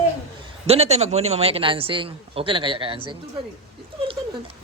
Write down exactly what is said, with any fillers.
Doon na tayo magmuni mamaya kina Ansing. Okay lang kaya kay Ansing?